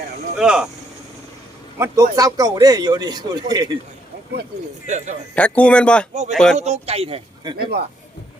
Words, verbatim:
เออมันตกเศร้าเก่าได้อยู่ดิแพ็คคู่แม่นบ่เปิดตกใจแท้แม่นบ่